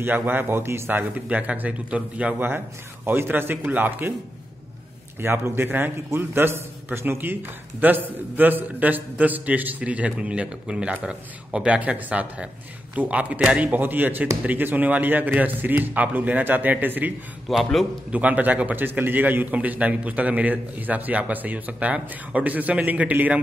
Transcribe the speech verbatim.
दिया हुआ है, बहुत ही सारगर्भित व्याख्या के सहित उत्तर दिया हुआ है। और इस तरह से कुल आपके ये आप लोग देख रहे हैं कि कुल दस प्रश्नों की दस दस दस दस टेस्ट सीरीज है कुल मिलाकर कुल मिलाकर और व्याख्या के साथ है। तो आपकी तैयारी बहुत ही अच्छे तरीके से होने वाली है। अगर यह सीरीज आप लोग लेना चाहते हैं टेस्ट सीरीज, तो आप लोग दुकान पर जाकर परचेज कर लीजिएगा। यूथ कॉम्पिटिशन टाइम की पुस्तक है, मेरे हिसाब से आपका सही हो सकता है। और डिस्क्रिप्शन में लिंक है टेलीग्राम